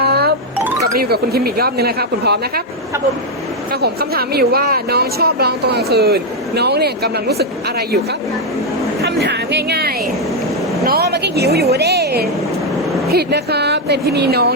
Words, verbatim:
ครับกลับมาอยู่กับคุณคิมอีกรอบนึงนะครับคุณพร้อมนะครับครับผมครับผมคำถามมีอยู่ว่าน้องชอบร้องตอนกลางคืนน้องเนี่ยกำลังรู้สึกอะไรอยู่ครับคำถามง่ายๆน้องมันก็หิวอยู่เด้ผิดนะครับในที่นี้น้อง